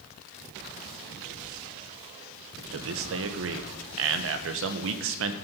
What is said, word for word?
To this they agree, and after some weeks spent